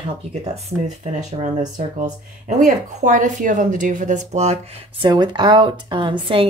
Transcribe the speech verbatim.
help you get that smooth finish around those circles. And we have quite a few of them to do for this block. So without um, saying